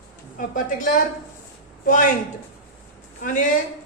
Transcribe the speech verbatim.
a particular point on a